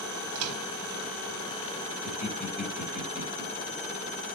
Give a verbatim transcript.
(no speech)